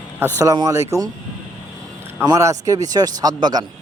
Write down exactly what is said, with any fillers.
আসসালামু আলাইকুম। আমার আজকের বিষয় ছাদ বাগান।